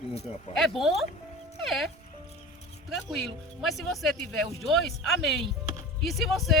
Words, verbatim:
Não atrapalha. É bom? É. Tranquilo. Mas se você tiver os dois, amém. E se você